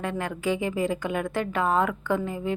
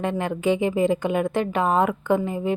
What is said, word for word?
ನೆರ್ಗೆಗೆ ಬೇರೆ ಕಲರ್ ಇರುತ್ತೆ, dark navy